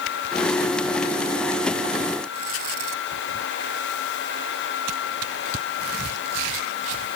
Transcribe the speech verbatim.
(no speech)